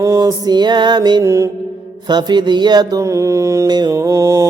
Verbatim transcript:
صيام ففدية من